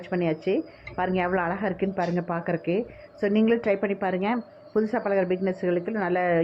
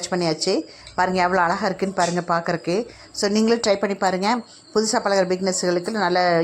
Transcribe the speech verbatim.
பண்ணியாச்சு. பாருங்கள் எவ்வளோ அழகாக இருக்குதுன்னு பாருங்கள் பார்க்குறக்கு. ஸோ நீங்களும் ட்ரை பண்ணி பாருங்கள். புதுசாக பழகிற பிக்னஸ்களுக்கு நல்ல